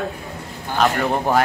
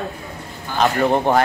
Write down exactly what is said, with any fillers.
आप लोगों को